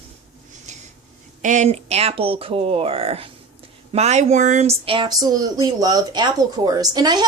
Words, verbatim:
And apple core. My worms absolutely love apple cores. And I have